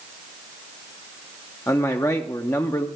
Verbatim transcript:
On my right were number